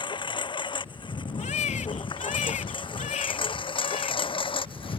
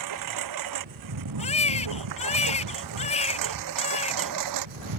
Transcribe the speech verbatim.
(no speech)